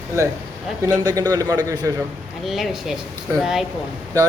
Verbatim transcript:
അല്ലേ? പിന്നെ എന്തൊക്കെയുണ്ട് വല്യമ്മയുടെ വിശേഷം? നല്ല വിശേഷം.